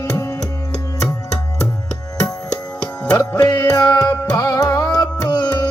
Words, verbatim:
ਵਰਤਿਆ